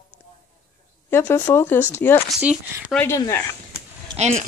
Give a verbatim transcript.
Yep, it focused. Yep, see? Right in there. And